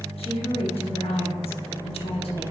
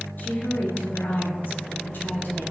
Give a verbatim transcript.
She hurried to her aunt's, tried to make